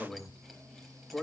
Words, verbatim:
We're